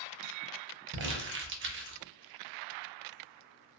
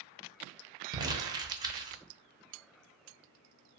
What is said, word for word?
(no speech)